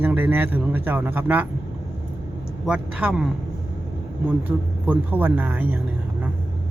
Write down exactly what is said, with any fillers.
ยังได้แน่ถึงพระเจ้านะครับนะวัดถ้ำมณฑลภาวนาอย่างนี้นะครับเนาะ